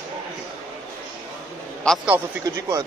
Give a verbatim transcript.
As calças ficam de quanto?